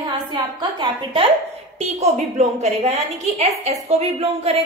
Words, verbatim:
यहाँ से आपका कैपिटल टी को भी बिलोंग करेगा, यानी कि एस एस को भी बिलोंग करेगा।